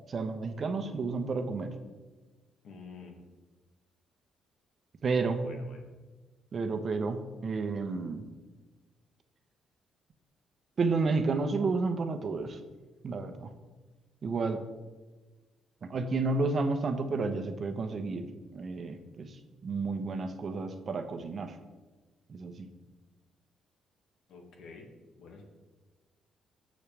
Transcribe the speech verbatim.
O sea, los mexicanos lo usan para comer. Mm, Pero, bueno, bueno. pero, pero, em, pues los mexicanos sí lo usan para todo eso, la verdad. Igual, aquí no lo usamos tanto, pero allá se puede conseguir eh, pues, muy buenas cosas para cocinar. Es así. Ok, bueno.